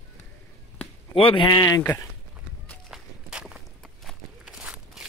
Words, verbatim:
वो भयंकर